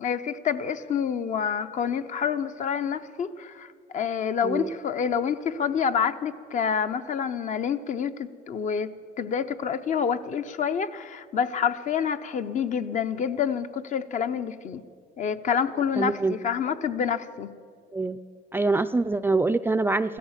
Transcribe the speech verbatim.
آه، في كتاب اسمه آه، قوانين التحرر من الصراع النفسي. آه، لو انت ف... آه، لو انت فاضيه ابعتلك آه، مثلا لينك اليوتيوب وتبداي تقراي فيه. هو تقيل شويه بس حرفيا هتحبيه جدا جدا من كتر الكلام اللي فيه. آه، الكلام كله نفسي، تمام. فاهمه؟ طب نفسي. ايوه ايوه، انا اصلا زي ما بقول لك انا بعاني